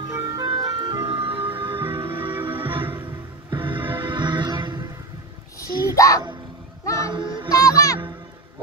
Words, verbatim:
시각 남다방